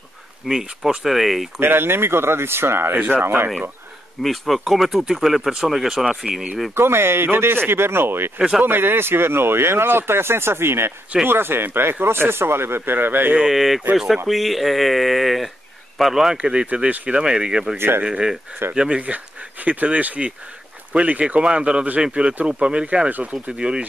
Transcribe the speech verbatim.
mi sposterei qui. Era il nemico tradizionale, esattamente, diciamo, ecco. Mi, come tutte quelle persone che sono affini, come i tedeschi per noi, come i tedeschi per noi, è una lotta senza fine, sì. Dura sempre, ecco, lo stesso eh. vale per, per Veio e questa Roma. Qui è... parlo anche dei tedeschi d'America, perché certo, eh, certo. Gli americani, i tedeschi, quelli che comandano ad esempio le truppe americane sono tutti di origine